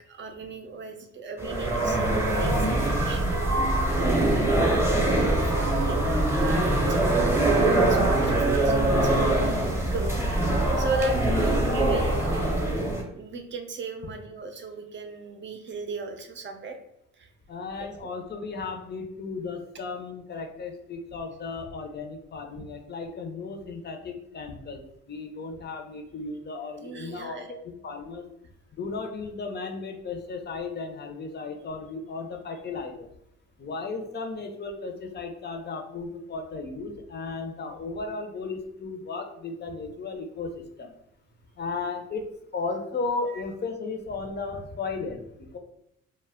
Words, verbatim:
Organic veget uh, we need to see organic sanitation uh, just uh, small chemicals used to so that uh, we will we can save money also, we can be healthy also somewhere. And Yes. also we have need to the some characteristics of the organic farming act like uh, no synthetic chemicals. We don't have need to use the organ in the Yeah. organic farmers do not use the man-made pesticides and herbicides or we, or the fertilizers. While some natural pesticides are the approved for the use, and the overall goal is to work with the natural ecosystem, and it's also emphasis on the soil health because